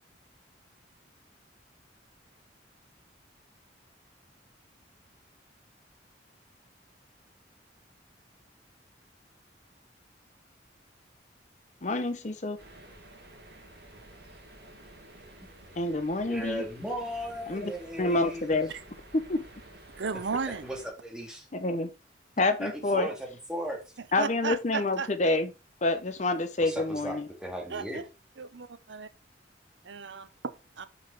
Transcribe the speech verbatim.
Morning, Cecil. And good morning, D. Good I'm just in mode morning. today. Good morning. What's up, ladies? Hey, happy Happy fourth. fourth. Happy fourth. I'll be in listening mode today, but just wanted to say What's good up? What's up? morning. Good to have you here. Good morning. And uh, I'm